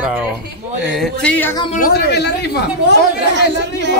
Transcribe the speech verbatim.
Eh, sí, hagámoslo otra vez la rifa. Otra vez la rifa.